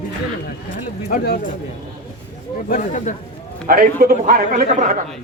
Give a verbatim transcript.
अरे इसको तो बुखार है, पहले कपड़ा हटा।